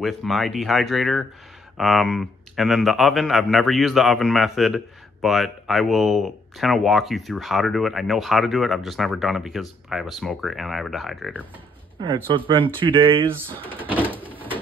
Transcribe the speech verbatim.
with my dehydrator. Um, and then the oven, I've never used the oven method, but I will kind of walk you through how to do it. I know how to do it. I've just never done it because I have a smoker and I have a dehydrator. All right, so it's been two days